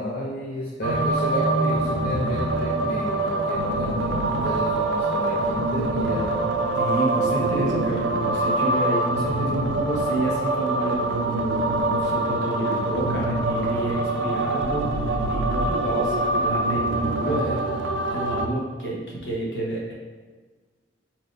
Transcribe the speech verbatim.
Aí espero que você vai comigo. Você tenha feito um e-mail, porque não adianta muitas vezes uma pessoa vai que não devia, né? Sim, com certeza, cara. Se tiver aí, com certeza eu vou com você. E assim como o seu ponto de vista, cara, ele é inspirado em Portugal, sabe? Lá tem um É, um aluno que, que, que, que ele